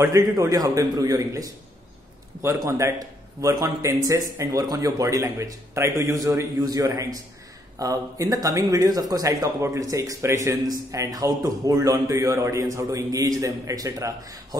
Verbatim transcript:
Already told you how to improve your English. Work on that. Work on tenses and work on your body language. Try to use your use your hands. Uh, in the coming videos, of course, I'll talk about, let's say, expressions and how to hold on to your audience, how to engage them, et cetera. How